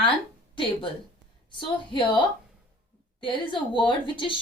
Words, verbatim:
and table. So here there is a word which is